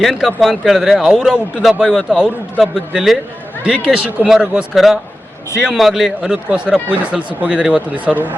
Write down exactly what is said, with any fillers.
ಏನಕ್ಕಪ್ಪ ಅಂತ ಹೇಳಿದ್ರೆ ಅವರ ಹುಟ್ಟುದಬ್ಬ ಇವತ್ತು ಅವ್ರ ಹುಟ್ಟುದಬ್ಬದಲ್ಲಿ ಡಿ ಕೆ ಶಿವಕುಮಾರ್ಗೋಸ್ಕರ ಸಿ ಎಂ ಆಗಲಿ ಅನ್ನೋದಕ್ಕೋಸ್ಕರ ಪೂಜೆ ಸಲ್ಲಿಸಕ್ಕೆ ಹೋಗಿದ್ದಾರೆ ಇವತ್ತು ಸರ್.